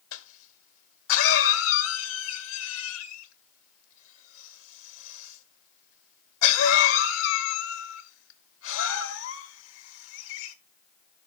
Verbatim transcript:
(no speech)